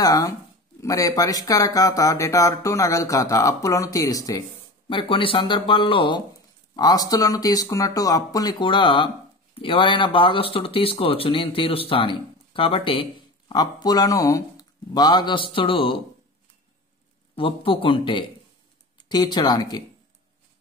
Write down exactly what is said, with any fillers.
మరి పరిష్కార ఖాతా డెటార్ టు నగదు ఖాతా అప్పులను తీరిస్తే, మరి కొన్ని సందర్భాల్లో ఆస్తులను తీసుకున్నట్టు అప్పుల్ని కూడా ఎవరైనా భాగస్థుడు తీసుకోవచ్చు, నేను తీరుస్తా అని. కాబట్టి అప్పులను భాగస్థుడు ఒప్పుకుంటే తీర్చడానికి